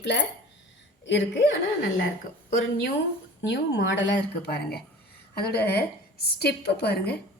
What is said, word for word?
இருக்குது. ஆனால் நல்லாயிருக்கு. ஒரு நியூ நியூ மாடலாக இருக்குது பாருங்கள். அதோட ஸ்டெப்பை பாருங்கள்.